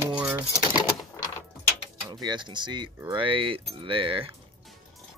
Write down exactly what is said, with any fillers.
more. I don't know if you guys can see right there.